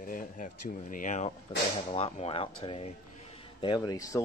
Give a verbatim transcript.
They didn't have too many out, but they have a lot more out today. They already sold